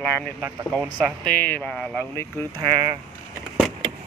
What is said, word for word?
làm này đặt cả con sa tê và lần này cứ tha